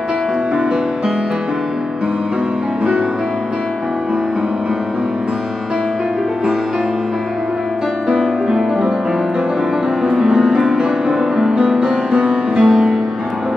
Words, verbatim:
(no speech)